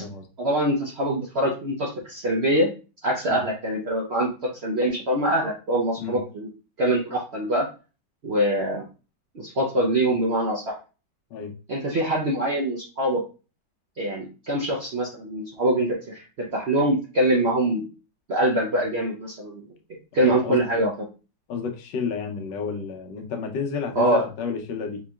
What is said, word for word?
فطبعا انت اصحابك بتخرج فيهم طاقتك السلبيه عكس اهلك، يعني انت لو يكون عندك طاقه سلبيه مش هتقعد مع اهلك، تقعد مع مم. اصحابك وتكمل براحتك بقى و- وتفضفض ليهم بمعنى اصح. ايوه. انت في حد معين من صحابك، يعني كم شخص مثلا من صحابك انت بترتاح ترتاح لهم تتكلم معاهم بقلبك بقى جامد مثلا، تتكلم معاهم في كل حاجه قصدك وكده؟ قصدك الشله، يعني اللي هو ال- اللي انت لما تنزل هتنزل عشان اه تقابل الشله دي.